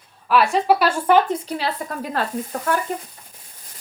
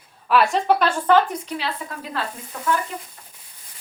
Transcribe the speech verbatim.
А, сейчас покажу Салтівський мясокомбинат, место Харьков.